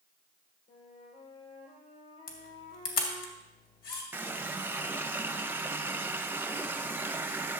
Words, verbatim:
(no speech)